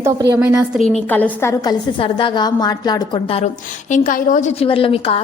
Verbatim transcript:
ఎంతో ప్రియమైన స్త్రీని కలుస్తారు, కలిసి సరదాగా మాట్లాడుకుంటారు. ఇంకా ఈరోజు చివరిలో మీకు